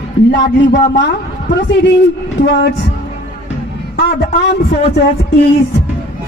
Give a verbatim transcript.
Ladli Verma proceeding towards uh, the armed forces is